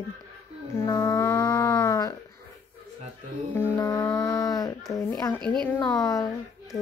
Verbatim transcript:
nol. Satu. Nol. Tuh ini ang ini nol. Tuh.